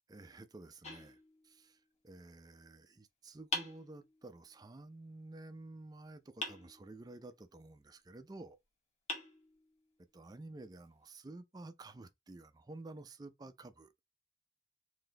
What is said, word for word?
えっとですね、ええ、いつ頃だったろう、さんねんまえとか多分それぐらいだったと思うんですけれど、えっと、アニメであの、スーパーカブっていうあの、ホンダのスーパーカブ